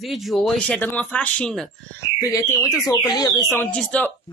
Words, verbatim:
vídeo hoje é dando uma faxina, porque tem muitas roupas ali que são